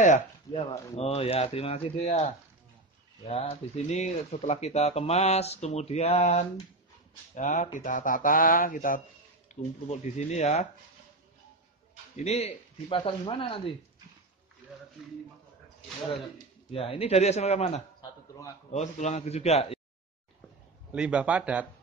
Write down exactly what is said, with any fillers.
Ya? Iya, Pak. Oh ya, terima kasih deh ya. Ya, di sini setelah kita kemas, kemudian ya kita tata, kita tumpuk di sini ya. Ini dipasang di mana nanti? Ya, di masyarakat. Ya, ini dari S M K mana? Satu Tulungagung. Oh, Tulungagung juga. Limbah padat